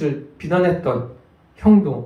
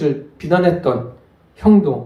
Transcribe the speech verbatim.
비난했던 형도